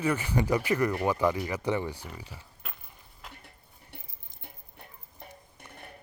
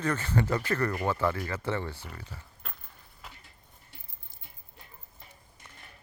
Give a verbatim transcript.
여기는 잡히고 고마 다리 같더라고 있습니다.